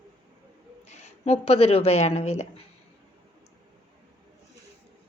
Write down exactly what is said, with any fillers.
മുപ്പത് രൂപയാണ് വില.